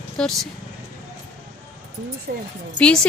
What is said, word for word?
ತೋರಿಸಿ ಪೀಸ್